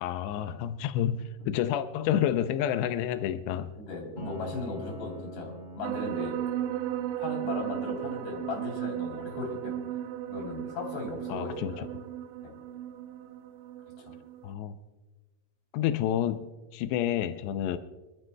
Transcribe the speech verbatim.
아, 탑재료. 그쵸, 탑재료도 생각을 하긴 해야 되니까. 근데 뭐 맛있는 거 무조건 진짜 만드는데 파는 바람 만들어 파는데 만든 시간이 너무 오래 걸리면 그거는 사업성이 없어 아, 그쵸, 그쵸. 보이니까. 네, 그렇죠. 아, 근데 저 집에 저는